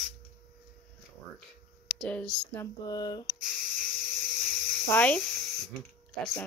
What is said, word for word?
That'll work. Does number five? Mm-hmm. That's